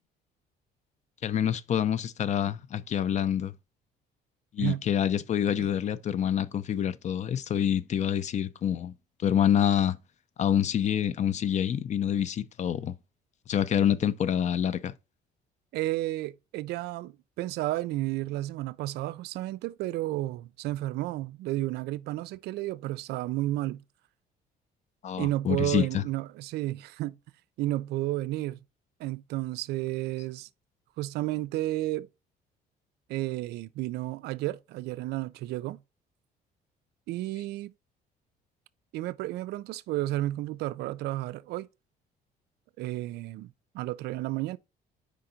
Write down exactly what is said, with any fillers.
Que al menos podamos estar a- aquí hablando y que hayas podido ayudarle a tu hermana a configurar todo esto. Y te iba a decir como tu hermana aún sigue, aún sigue ahí, vino de visita o se va a quedar una temporada larga. Eh, ella pensaba venir la semana pasada justamente, pero se enfermó, le dio una gripa, no sé qué le dio, pero estaba muy mal y Ah, no pudo venir, pobrecita. no, sí, y no pudo venir. Entonces, justamente eh, vino ayer, ayer en la noche llegó y, y me, pre- y me preguntó si podía usar mi computador para trabajar hoy, eh, al otro día en la mañana.